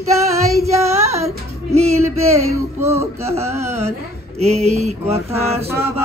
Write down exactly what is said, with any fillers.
তাই যার মিলবে উপকার এই কথা সবাই